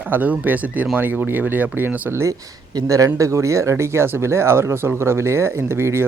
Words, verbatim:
அதுவும் பேசி தீர்மானிக்கக்கூடிய விலை அப்படின்னு சொல்லி இந்த ரெண்டுக்குரிய ரெடி கேஷ் விலை அவர்கள் சொல்கிற விலையை இந்த வீடியோ